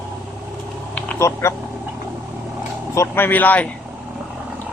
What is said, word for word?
สดครับสดไม่มีลาย